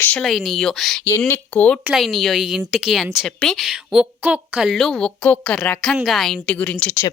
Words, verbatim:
లక్షలైనయో ఎన్ని కోట్లైనయో ఈ ఇంటికి అని చెప్పి ఒక్కొక్కళ్ళు ఒక్కొక్క రకంగా ఆ ఇంటి గురించి చెప్పి